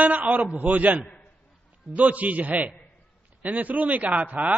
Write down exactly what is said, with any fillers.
और भोजन दो चीज है। मैंने शुरू में कहा था